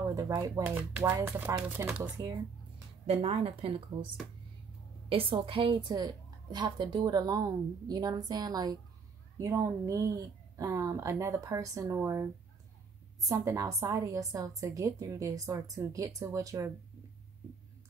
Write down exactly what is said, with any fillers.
the right way. Why is the Five of Pentacles here? The Nine of Pentacles. It's okay to have to do it alone. You know what I'm saying? Like, you don't need um, another person or something outside of yourself to get through this or to get to what you're